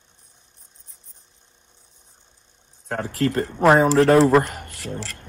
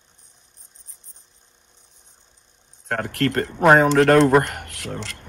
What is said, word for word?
Got to keep it rounded over, so